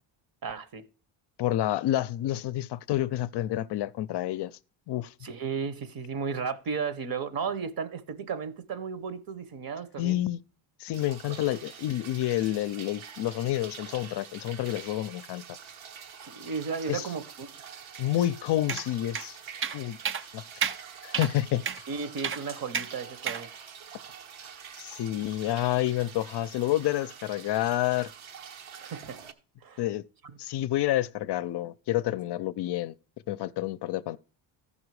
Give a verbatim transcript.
Ah, sí. por la, las- lo satisfactorio que es aprender a pelear contra ellas. Uf. Sí, sí, sí, sí, muy rápidas y luego, no, y están estéticamente están muy bonitos diseñados también. Sí, sí, me encanta la, y, y el, el- el- los sonidos, el soundtrack, el soundtrack del juego me encanta. Sí, era, era Es como que, muy cozy, es... uy, no. sí, sí, es una joyita ese juego. Sí, ay, me antojaste, lo voy a volver a descargar. Eh, sí, voy a ir a descargarlo. Quiero terminarlo bien, porque me faltaron un par de, pan-